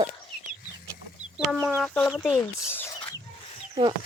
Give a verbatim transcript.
ng mga kalapatids.